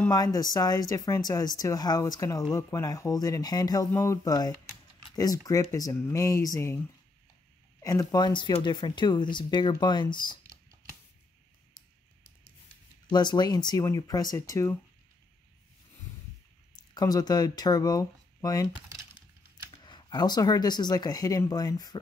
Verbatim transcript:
don't mind the size difference as to how it's gonna look when I hold it in handheld mode, but this grip is amazing. And the buttons feel different too. There's bigger buttons. Less latency when you press it too. Comes with a turbo button. I also heard this is like a hidden button for,